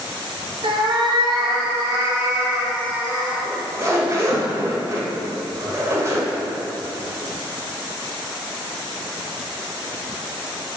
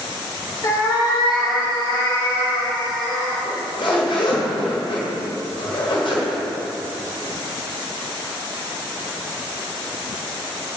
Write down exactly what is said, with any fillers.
(no speech)